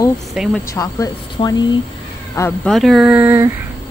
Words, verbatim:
Same with chocolates, twenty. Uh, butter,